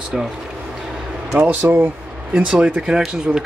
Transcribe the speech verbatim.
stuff. Also insulate the connections with a